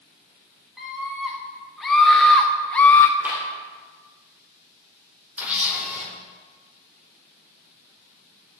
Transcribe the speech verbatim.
(no speech)